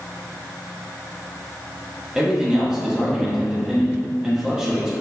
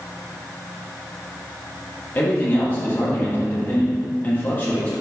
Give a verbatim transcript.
Everything else is argument independent and fluctuates